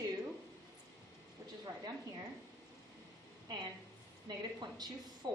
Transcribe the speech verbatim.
two, which is right down here, and negative zero point two four.